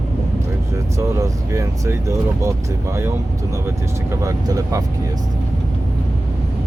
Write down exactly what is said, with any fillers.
Także coraz więcej do roboty mają. Tu nawet jeszcze kawałek telepawki jest.